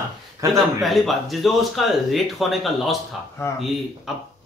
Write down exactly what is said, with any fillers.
खत्म। पहली बात जो उसका रेट होने का लॉस था, हाँ। ये अब